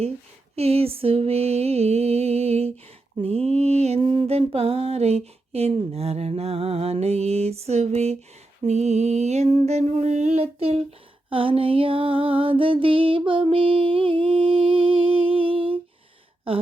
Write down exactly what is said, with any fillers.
இயேசுவே நீ எந்தன் பாறை என் அரணான இயேசுவே நீ எந்தன் உள்ளத்தில் அணையாத தீபமே